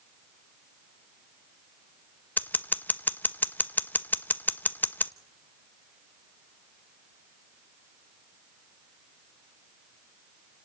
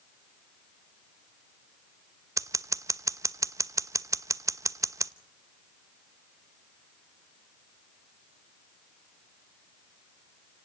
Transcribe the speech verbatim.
(no speech)